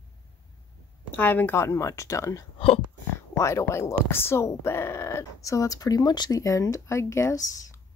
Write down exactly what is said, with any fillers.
I haven't gotten much done. Why do I look so bad? So that's pretty much the end, I guess.